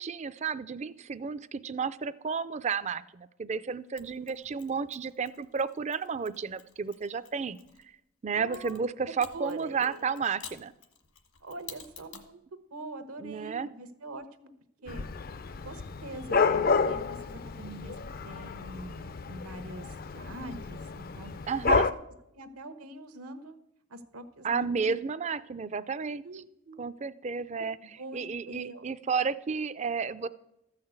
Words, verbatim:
Tinho, sabe, de vinte segundos que te mostra como usar a máquina, porque daí você não precisa de investir um monte de tempo procurando uma rotina, porque você já tem, né? Você busca Nossa, só como olha, usar a tal máquina, olha só, muito boa, adorei. né? Vai ser ótimo, porque com certeza eu também preciso aprender isso, porque tem várias cidades, então com Aham. certeza tem até alguém usando as próprias A máquinas. mesma máquina, exatamente. Uhum. Com certeza, é. Muito E, e, e, legal. e fora que é,